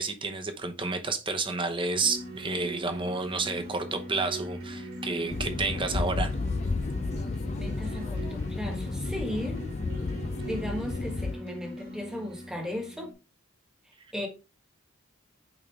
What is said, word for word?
si tienes de pronto metas personales, eh, digamos, no sé, de corto plazo, que, que tengas ahora. Metas a corto plazo, sí. Digamos que sé que mi mente empieza a buscar eso. Eh,